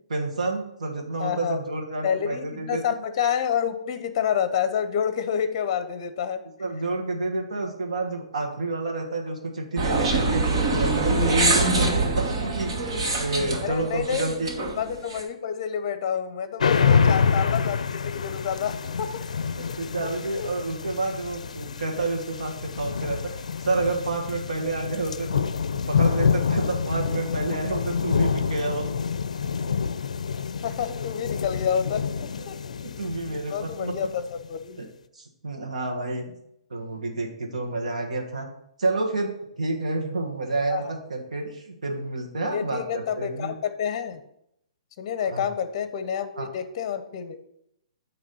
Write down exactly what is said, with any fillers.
Pension सब जितना हाँ होता है हाँ, सब जोड़ जाड़ के सैलरी पैसे दे कितना साल देते बचा है और ऊपरी कितना रहता है सब जोड़ के एक के बार दे देता है। हैं, सब जोड़ के दे देता है। उसके बाद जो आखिरी वाला रहता है जो उसको चिट्ठी देनी रहती है, तो वो ये बोलता है कि ए, अरे चलो नहीं तुम नहीं, जल्दी। इस बात से तो मैं भी पैसे ले बैठा हूँ, मैं तो बस चार साल बाद आपकी छुट्टी के लिए ज्यादा। बेचारे, और उसके बाद वो कहता है उसके साथ से काम क्या रहता है, सर अगर पाँच मिनट पहले आ गए होते तो पकड़ दे सकते हैं, सर पाँच मिनट पहले आए होते तो भी भी गया हो, तू भी निकल गया होता। तू भी मेरे बहुत पास बढ़िया था सब। होता। हाँ भाई, तो मूवी देख के तो मजा आ गया था। चलो फिर ठीक है, मजा आया हाँ हाँ, बात करके। फिर मिलते हैं, चलिए ठीक बात है, तब करते एक काम हैं। करते हैं, सुनिए ना, एक काम हाँ करते हैं, कोई नया मूवी हाँ देखते हैं और फिर